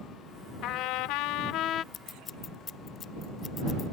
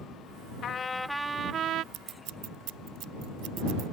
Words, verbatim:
(no speech)